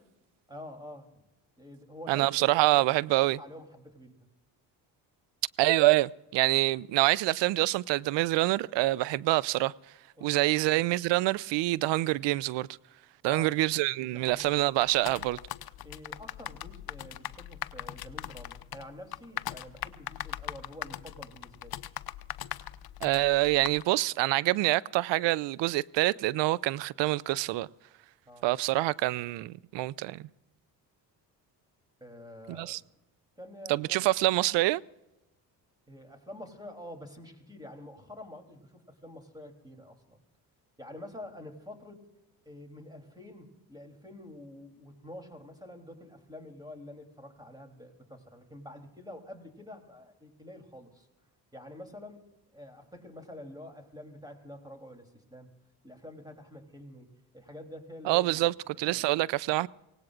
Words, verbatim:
اه اه. هو انا كان بصراحه كان بحبه قوي. عليهم، حبيته جدا. ايوه ايوه، يعني نوعيه الافلام دي اصلا بتاعت ذا ميز رانر أه بحبها بصراحه. وزي زي ميز رانر في ذا هانجر جيمز برضه. ذا اه، هانجر جيمز من الافلام اللي انا بعشقها برضه. إيه اكتر جزء آه، بتحبه في ذا ميز رانر؟ انا عن نفسي انا بحب الجزء الاول، هو المفضل بالنسبه لي. أه يعني بص، انا عجبني اكتر حاجه الجزء الثالث لان هو كان ختام القصه بقى. اه. فبصراحه كان ممتع يعني. آه، بس كان طب بتشوف كان افلام مصريه؟ إيه، افلام مصريه اه بس مش كتير، يعني مؤخرا ما عدتش بشوف افلام مصريه كتير اصلا. يعني مثلا انا في فتره إيه، من ألفين ل ألفين واتناشر مثلا، دوت الافلام اللي هو اللي انا اتفرجت عليها ب- بكثره، لكن بعد كده وقبل كده ف- قليل خالص. يعني مثلا آه، افتكر مثلا اللي هو افلام بتاعت لا تراجع ولا استسلام، الافلام بتاعت احمد حلمي، الحاجات ديت هي اللي اه انا بالظبط، كنت لسه اقول لك افلام